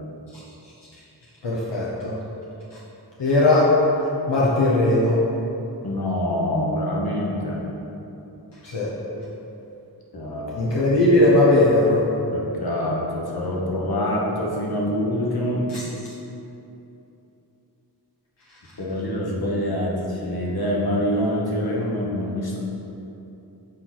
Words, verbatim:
Perfetto. Era Martin Redo. No, veramente. Sì. Cazzo. Incredibile, ma vero. Peccato, ci avevo provato fino all'ultimo. Però lì l'ho sbagliato, cioè, le idee Marione Tirreno non, non mi sta-